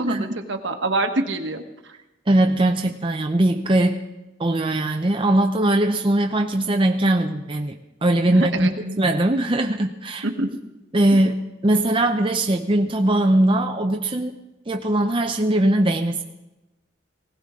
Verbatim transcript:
Bana da çok aba- abartı geliyor. Evet gerçekten yani bir garip oluyor yani. Allah'tan öyle bir sunum yapan kimseye denk gelmedim. Yani öyle birinin yanına Evet. gitmedim. Ee, mesela bir de şey gün tabağında o bütün yapılan her şeyin birbirine değmesi.